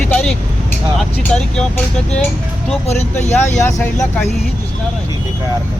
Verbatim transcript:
तारीख आजची तारीख केव्हापर्यंत येते तोपर्यंत या या साईडला काहीही दिसणार नाही. ते काय अर्थ